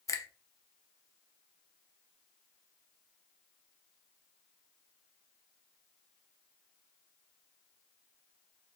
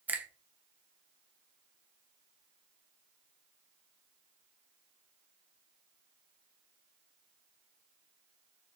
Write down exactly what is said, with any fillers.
(no speech)